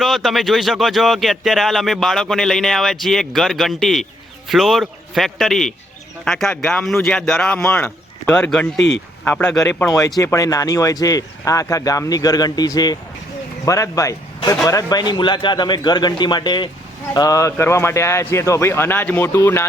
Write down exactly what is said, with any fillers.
તો તમે જોઈ શકો છો કે અત્યારે હાલ અમે બાળકોને લઈને આવ્યા છીએ ઘર ઘંટી ફ્લોર ફેક્ટરી, આખા ગામનું જ્યાં દરામણ ઘર ઘંટી આપણા ઘરે પણ હોય છે, પણ એ નાની હોય છે. આ આખા ગામની ઘર ઘંટી છે. ભરતભાઈ ભરતભાઈની મુલાકાત અમે ઘર ઘંટી માટે કરવા માટે આવ્યા છીએ. તો ભાઈ અનાજ મોટું નાનું